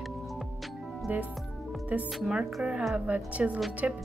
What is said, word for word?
This this marker have a chisel tip,